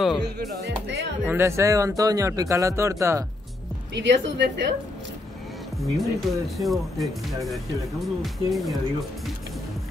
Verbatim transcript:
Deseo, un deseo, Antonio, al picar la torta. ¿Pidió sus deseos? Mi único deseo es agradecerle a cada uno de ustedes y a Dios